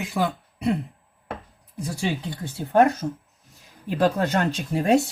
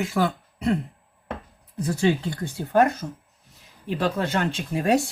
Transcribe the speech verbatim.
Вийшла з цієї кількості фаршу, і баклажанчик не весь